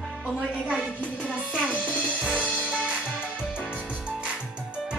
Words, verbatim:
思い描いて聴いてください。